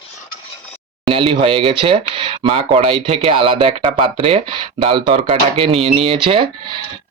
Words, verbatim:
Finally হয়ে গেছে। মা কড়াই থেকে আলাদা একটা পাত্রে ডাল তরকাটাকে নিয়ে নিয়েছে।